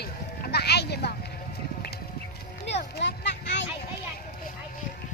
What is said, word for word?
Bạn ai vậy bà? Được là bạn ai.